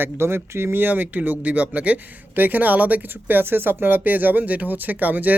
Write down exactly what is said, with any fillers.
একদমই প্রিমিয়াম একটি লুক দিবে আপনাকে। তো এখানে আলাদা কিছু প্যাচেস আপনারা পেয়ে যাবেন, যেটা হচ্ছে কামিজের